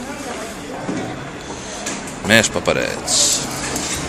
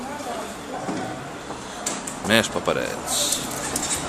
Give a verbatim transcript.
Mēs paparēdis.